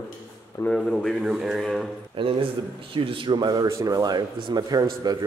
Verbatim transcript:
Another little living room area. And then this is the hugest room I've ever seen in my life. This is my parents' bedroom.